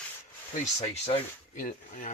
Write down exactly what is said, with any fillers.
please say so. You know,